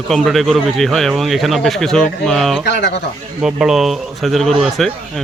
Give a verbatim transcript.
কম রেটে গরু বিক্রি হয় এবং এখানে বেশ কিছু বড় সাইজের গরু আছে।